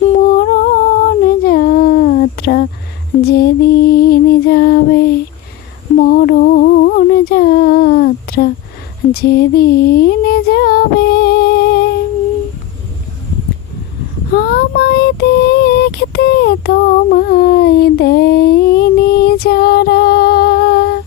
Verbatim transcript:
মরণ যাত্রা যেদিন যাবে, মরণ যাত্রা যেদিন যাবে, আমায় দেখতে তোমায় দেয়নি যারা,